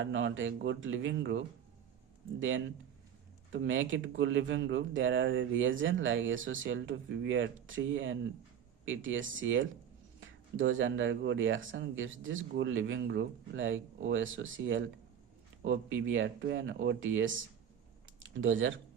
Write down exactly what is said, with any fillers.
are not a good living group, then to make it good living group, there are a reagent like S O C L two P B R three and P T S C L. Those undergo reaction gives this good living group like O S O C L, O P B R two and O T S. Those are